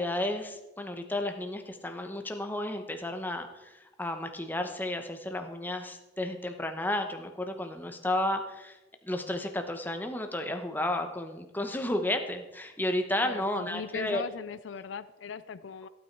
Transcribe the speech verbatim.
Edades, bueno, ahorita las niñas que están ma- mucho más jóvenes empezaron a, a maquillarse y a hacerse las uñas desde temprana edad. Yo me acuerdo cuando no estaba los trece catorce años, uno todavía jugaba con, con sus juguetes. Y ahorita no, Claro, nada ni que ver. pensabas en eso, ¿verdad? Era hasta como